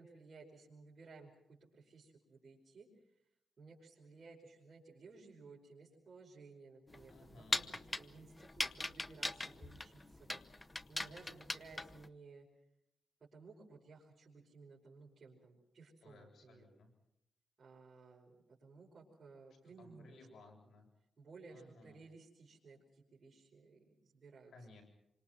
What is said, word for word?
влияет, если мы выбираем какую-то профессию, куда идти, мне кажется, влияет еще, знаете, где вы живете, местоположение, например, институт, выбираешь, где учиться. Знаешь, выбирается не потому, как вот я хочу быть именно там, ну, кем там, певцом, Ой, например, абсолютно. а потому как э, Что там преимущество. релевантно. Более что-то Мгм. реалистичные какие-то вещи избираются. Конечно.